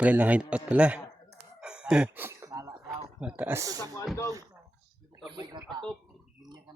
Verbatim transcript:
pala lang hideout pala. Mataas.